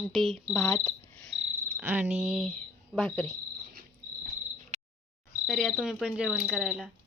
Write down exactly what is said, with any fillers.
आमटी, भात आणि भाकरी. तर या तुम्ही पण जेवण करायला.